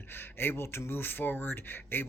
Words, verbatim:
able to move forward, able